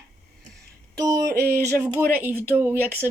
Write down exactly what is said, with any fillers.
tu, że w górę i w dół, jak sobie